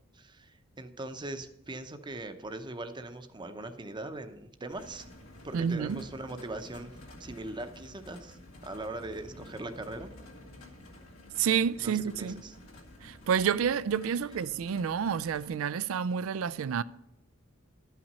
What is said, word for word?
Entonces pienso que por eso igual tenemos como alguna afinidad en temas, porque Ujú. tenemos una motivación similar quizás a la hora de escoger la carrera. Sí, No sí, sé sí, qué sí. piensas. Pues yo, pie- yo pienso que sí, ¿no? O sea, al final estaba muy relacionado.